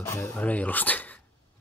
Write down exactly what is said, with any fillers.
reilusti.